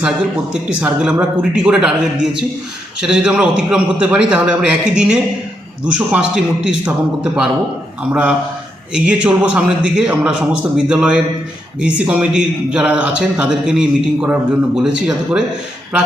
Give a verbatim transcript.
Circle, প্রত্যেকটি circle আমরা কুড়িটি করে টার্গেট দিয়েছি। সেটা যদি আমরা অতিক্রম করতে পারি তাহলে আমরা একই দিনে দুশো পাঁচটি মূর্তি স্থাপন করতে পারবো। আমরা এগিয়ে চলবো সামনের দিকে। আমরা সমস্ত বিদ্যালয়ের ভিসি কমিটির যারা আছেন তাদেরকে নিয়ে মিটিং করার জন্য বলেছি, যাতে করে